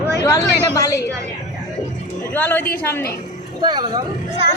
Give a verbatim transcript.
জল নেই, এটা বালি। জল ওইদিকে সামনে।